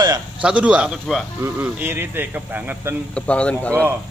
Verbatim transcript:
Ya. Satu dua. Satu dua. Mm -mm. Irite kebangetan. Kebangetan banget.